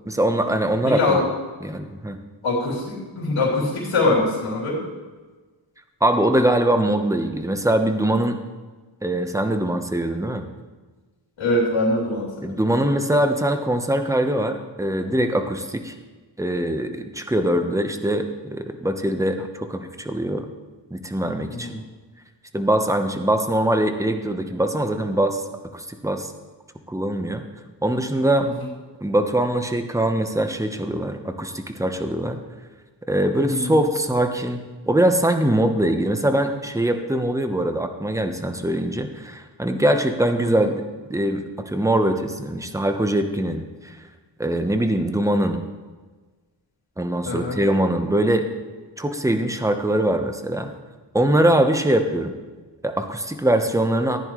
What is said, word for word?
Mesela onlar hani onlar Peki aklıma a- geldi. Heh. akustik akustik sever misin abi? Abi o da galiba modla ilgili. Mesela bir Duman'ın e, sen de Duman seviyordun değil mi? Evet, ben de duman E, severim. Duman'ın mesela bir tane konser kaydı var. E, direkt akustik. E, çıkıyor dörde işte e, bateride çok hafif çalıyor. Ritim vermek Hı için. hı. İşte bas aynı şey. Bas normal e- elektrodaki bas ama zaten bas, akustik bas çok kullanılmıyor. Onun Hı dışında hı. Batuhan'la şey Kaan mesela şey çalıyorlar. Akustik gitar çalıyorlar. Ee, Hı böyle hı. soft, sakin. O biraz sanki modla ilgili. Mesela ben şey yaptığım oluyor bu arada. Aklıma geldi sen söyleyince. Hani gerçekten güzel e, atıyorum Mor ve Ötesi'nin, işte Hayko Cepkin'in, e, ne bileyim Duman'ın, ondan sonra Aha. Teoman'ın böyle çok sevdiğim şarkıları var mesela. Onları abi şey yapıyorum. E, akustik versiyonlarını